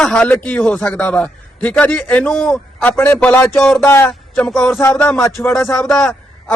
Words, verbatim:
हल की हो सकता वा। ठीक है जी, इनू अपने बलाचौर दा, चमकौर साहब दा, मच्छवाड़ा साहब दा